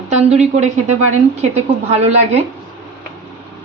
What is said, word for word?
তন্দুরি করে খেতে পারেন, খেতে খুব ভালো লাগে।